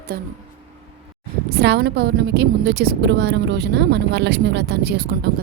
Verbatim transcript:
చెప్తాను. శ్రావణ పౌర్ణమికి ముందొచ్చే శుక్రవారం రోజున మనం వరలక్ష్మి వ్రతాన్ని చేసుకుంటాం కదా.